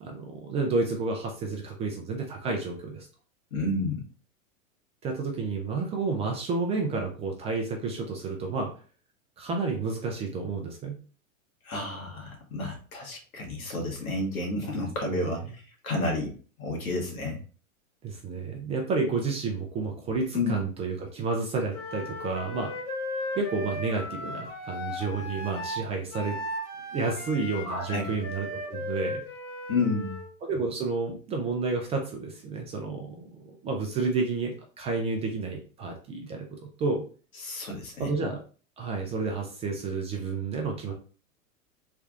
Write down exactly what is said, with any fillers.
あのドイツ語が発生する確率も全然高い状況ですと。うん、ってやった時になかなかこう真正面からこう対策しようとするとまあかなり難しいと思うんですね。ああ、まあ確かにそうですね。言語の壁はかなり大きいですね。ですね。でやっぱりご自身もこう、まあ、孤立感というか気まずさであったりとか、まあ結構まあネガティブな感情にまあ支配されやすいような状況になると思うので、うん、結構その問題がふたつですよね。そのまあ、物理的に介入できないパーティーであることと、そうですね。あとじゃあ、はい、それで発生する自分での決まっ